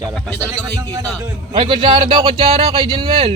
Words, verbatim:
Hindi talaga makikita. May kutsara daw, kutsara kay Jinwell.